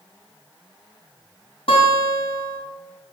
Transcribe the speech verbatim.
(no speech)